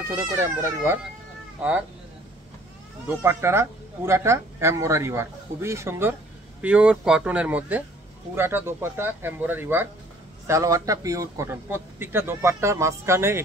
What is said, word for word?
ছোট করে embroidery work, আর দোপাট্টারা পুরাটা এমব্রয়ডারি ওয়ার্ক, খুবই সুন্দর পিওর কটনের মধ্যে পুরাটা দোপাট্টা এমব্রয়ডারি ওয়ার্ক, সালোয়ারটা পিওর কটন। প্রত্যেকটা দোপাট্টার মাঝখানে